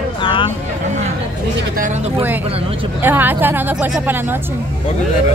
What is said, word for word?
Ah, dice que está agarrando fuerza bueno. para la noche. Ajá, está agarrando fuerza para la noche.